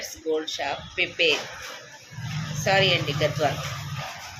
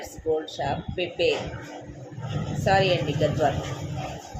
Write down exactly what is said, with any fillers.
Gold shop పెప్పేర్ sorry అండి గద్వాల్.